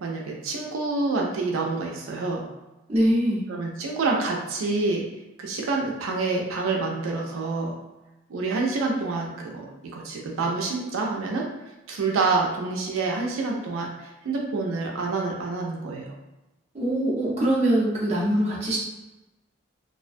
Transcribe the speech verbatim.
만약에 친구한테 이 나무가 있어요. 그러면 친구랑 같이 그 시간 방에 방을 만들어서 "우리 한 시간 동안 그거 이거 지금 나무 심자." 하면은 둘 다 동시에 한 시간 동안 핸드폰을 안 하는 안 하는 거예요. 오 오 그러면 그 나무를 같이 심